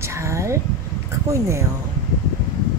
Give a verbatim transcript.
잘 크고 있네요.